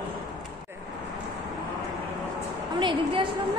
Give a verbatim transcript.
আমরা এদিক দিয়ে আসলাম না।